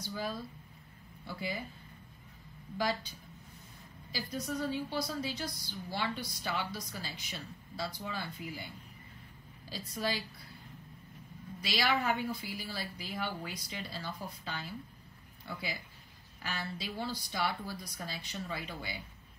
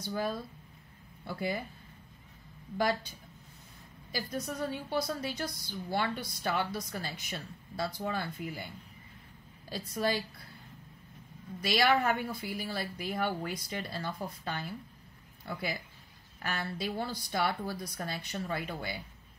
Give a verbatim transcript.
as well, okay? But if this is a new person, they just want to start this connection. That's what I'm feeling. It's like they are having a feeling like they have wasted enough of time, okay? And they want to start with this connection right away.